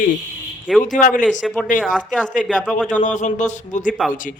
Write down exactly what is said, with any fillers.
ହେଉଥିବା ବେଳେ ସେପଟେ ଆସ୍ତେ ଆସ୍ତେ ବ୍ୟାପକ ଜନଅସନ୍ତୋଷ ବୃଦ୍ଧି ପାଉଛି।